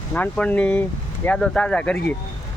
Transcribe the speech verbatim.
નાનપણની યાદો તાજા કરીએ.